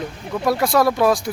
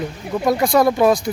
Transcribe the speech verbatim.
गोपाल, कसा आला प्रवास?